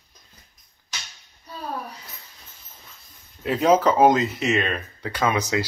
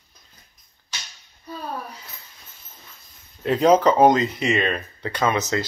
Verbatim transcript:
If y'all could only hear the conversation